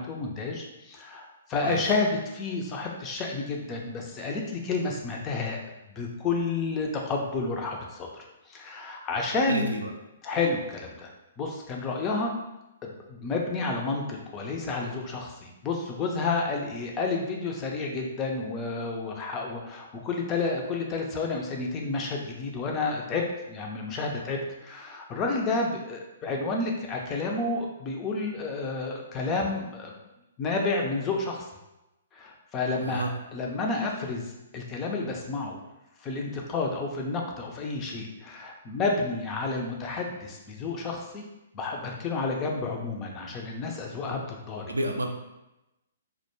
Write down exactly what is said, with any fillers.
ومونتاج، إمم. فأشادت فيه صاحبة الشأن جدًا، بس قالت لي كلمة سمعتها بكل تقبُّل ورحابة صدر، عشان قالت إيه بقى؟ حلو الكلام ده، بُص كان رأيها اب مبني على منطق وليس على ذوق شخصي، بُص جوزها قال إيه، قال الفيديو سريع جدًا و وح و وكل تلا كل تلات ثواني أو ثانيتين مشهد جديد، وأنا تعبت، يعني من المشاهدة تعبت. الراجل ده ب بعنوان لك كلامه بيقول آآ كلام نابع من ذوق شخصي، فلمّا أها. لمّا أنا أفرِز الكلام اللي باسمعه في الانتقاد أو في النقد أو في أي شيء مبني على المتحدث بذوق شخصي، باح باركنه على جنب عمومًا عشان الناس أذواقها بتتضارب. طب ي طب